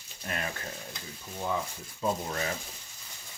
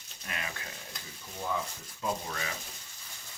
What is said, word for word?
Okay, as we pull off this bubble wrap,